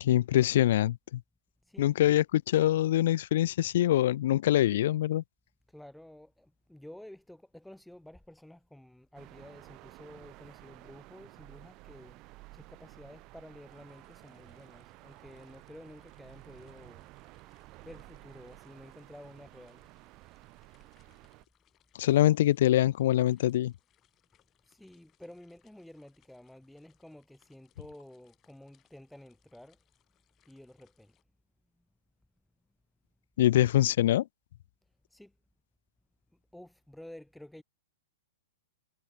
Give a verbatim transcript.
Qué impresionante. Sí, Nunca había escuchado de una experiencia así o nunca la he vivido, en verdad. claro, yo he visto, he conocido varias personas con habilidades, incluso he conocido brujos y brujas que sus capacidades para leer la mente son muy buenas, aunque no creo nunca que hayan podido ver el futuro, así no he encontrado una real. Solamente que te lean como la mente a ti. Sí, pero mi mente es muy hermética, más bien es como que siento cómo intentan entrar y yo los repelo. ¿Y te funcionó? Sí, uff, brother, creo que